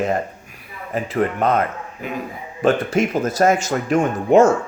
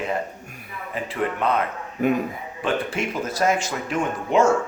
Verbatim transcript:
at and to admire. Mm. But the people that's actually doing the work